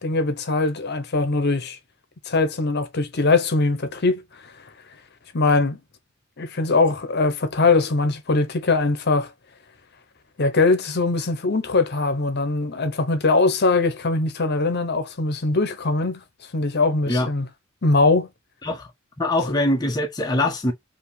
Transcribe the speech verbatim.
Dinge bezahlt, einfach nur durch die Zeit, sondern auch durch die Leistung wie im Vertrieb. Ich meine, ich finde es auch äh, fatal, dass so manche Politiker einfach ja Geld so ein bisschen veruntreut haben und dann einfach mit der Aussage, ich kann mich nicht dran erinnern, auch so ein bisschen durchkommen. Das finde ich auch ein Ja, bisschen mau. doch, auch wenn Gesetze erlassen